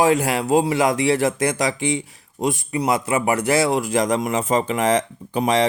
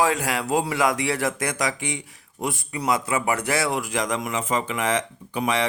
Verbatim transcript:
oil हैं वो मिला दिए जाते हैं ताकि उसकी मात्रा बढ़ जाए और ज़्यादा मुनाफा कमाया कमाया